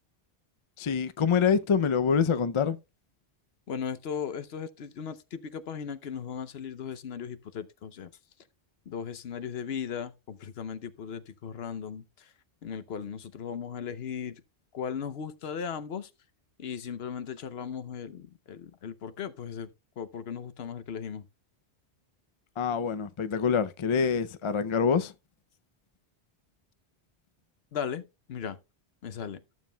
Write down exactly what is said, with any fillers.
Sí, ¿cómo era esto? ¿Me lo volvés a contar? Bueno, esto, esto es tí- una típica página que nos van a salir dos escenarios hipotéticos, o sea, dos escenarios de vida completamente hipotéticos, random, en el cual nosotros vamos a elegir cuál nos gusta de ambos y simplemente charlamos el, el, el por qué, pues de cu- por qué nos gusta más el que elegimos. Ah, bueno, espectacular. ¿Querés arrancar vos? Dale, mira, me sale.